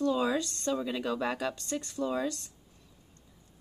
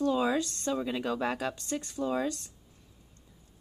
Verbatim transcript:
floors, so we're going to go back up six floors.